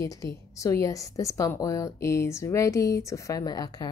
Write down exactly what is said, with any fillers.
immediately. So yes, this palm oil is ready to fry my akara.